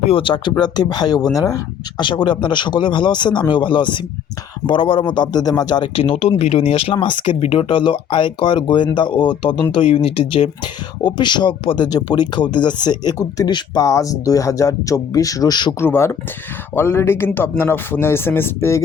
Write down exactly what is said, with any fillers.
প্রিয় চাকরি প্রার্থী ভাই ও বোনেরা, আশা করি আপনারা সকলে ভালো আছেন, আমিও ভালো আছি। বরাবরের মতো আপনাদের মাঝে আরেকটি নতুন ভিডিও নিয়ে আসলাম। আজকের ভিডিওটা হলো আয়কর গোয়েন্দা ও তদন্ত ইউনিটের যে অফিস সহক পদের যে পরীক্ষা হতে যাচ্ছে একত্রিশ পাঁচ দুই হাজার চব্বিশ রোজ শুক্রবার। অলরেডি কিন্তু আপনারা ফোনে এস এম এস পেয়ে